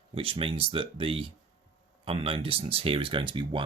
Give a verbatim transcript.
which means that the unknown distance here is going to be one.